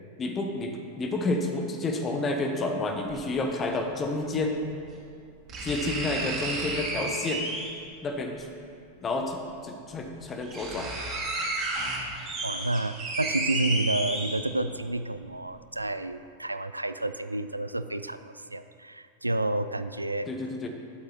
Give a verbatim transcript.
你不你你不可以从直接从那边转弯，你必须要开到中间，接近那个中间那条线那边，然后才才才能左转。哦，那那其实你的你的这个经历跟我在台湾开车经历真的是非常像，就感觉对对对对。